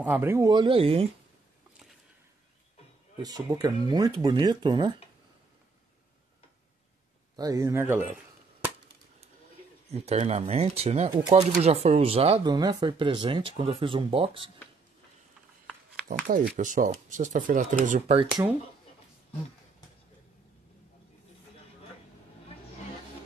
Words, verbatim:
Abrem o olho aí, hein? Esse subuco é muito bonito, né? Tá aí, né, galera? Internamente, né? O código já foi usado, né? Foi presente quando eu fiz um unboxing. Então tá aí, pessoal. Sexta-feira treze, o parte um.